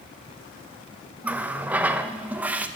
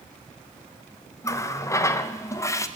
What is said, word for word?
(no speech)